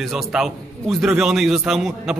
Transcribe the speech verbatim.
Został uzdrowiony i został mu na